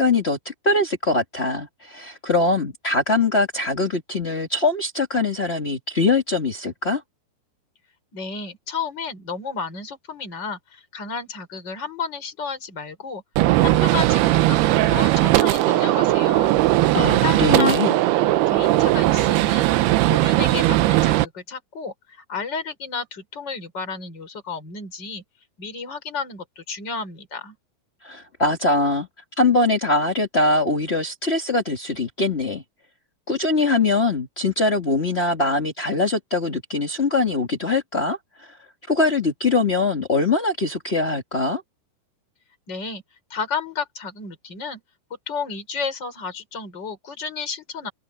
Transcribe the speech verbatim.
습관이 더 특별했을 것 같아. 그럼 다감각 자극 루틴을 처음 시작하는 사람이 주의할 점이 있을까? 네, 처음엔 너무 많은 소품이나 강한 자극을 한 번에 시도하지 말고 한두 가지부터 해보고 천천히 늘려가세요. 아, 하루나 그래. 하루 개인차가 있으면 본인에게 맞는 자극을 찾고 알레르기나 두통을 유발하는 요소가 없는지 미리 확인하는 것도 중요합니다. 맞아. 한 번에 다 하려다 오히려 스트레스가 될 수도 있겠네. 꾸준히 하면 진짜로 몸이나 마음이 달라졌다고 느끼는 순간이 오기도 할까? 효과를 느끼려면 얼마나 계속해야 할까? 네, 다감각 자극 루틴은 보통 이 주에서 사 주 정도 꾸준히 실천하면